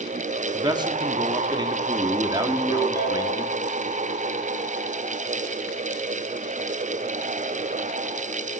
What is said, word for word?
The vessel can go up and into Peru without encountering any